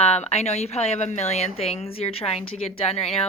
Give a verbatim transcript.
Um, I know you probably have a million things you're trying to get done right now,